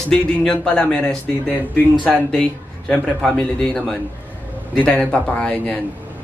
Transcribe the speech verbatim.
Rest day din yun pala, may rest day din. Tuwing Sunday, syempre family day naman, hindi tayo nagpapakain yan.